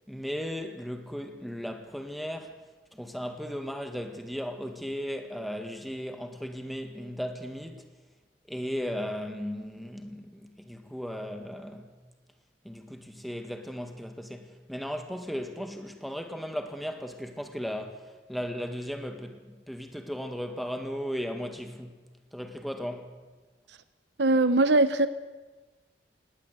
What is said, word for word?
Mais le, co- la première, je trouve ça un peu dommage de te dire, ok, euh, j'ai entre guillemets une date limite et, euh, et du coup, euh, et du coup, tu sais exactement ce qui va se passer. Mais non, je pense que je pense, que je prendrais quand même la première parce que je pense que la, la, la deuxième peut, peut vite te rendre parano et à moitié fou. T'aurais pris quoi, toi? Euh, moi, j'avais pris